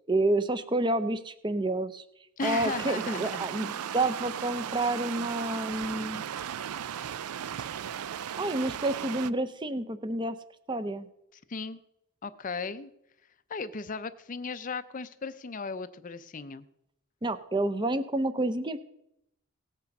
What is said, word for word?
Eu só escolho hobbies dispendiosos. Ah, que dá para comprar uma, ai, uma espécie de um bracinho para prender à secretária. Sim, ok. Ah, eu pensava que vinha já com este bracinho, ou é outro bracinho? Não, ele vem com uma coisinha